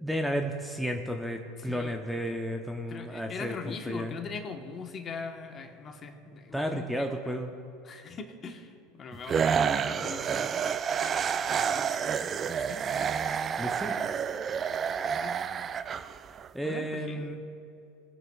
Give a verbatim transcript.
Deben haber cientos de clones Sí, de pero Doom a e- era ese punto terrorífico porque no ya. tenía como música, eh, no sé. de- Estaba Como ripiado tu que. juego. Bueno, veamos el gameplay. ¿Listen? Hola, Jorge. Eh,